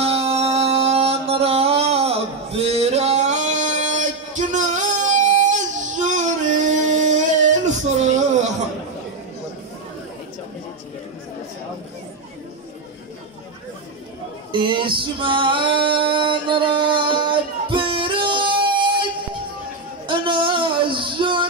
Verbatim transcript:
اسمع ربي انا الزر